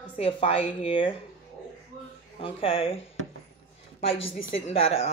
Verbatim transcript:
I see a fire here. Okay. Might just be sitting by the